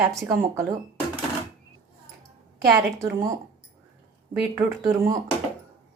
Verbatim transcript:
capsicum ముక్కలు, carrot తురుము, beetroot తురుము,